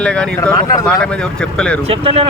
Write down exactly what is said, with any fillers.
కానీ మాట మీద ఎవరు చెప్తలేరు చెప్తలేరు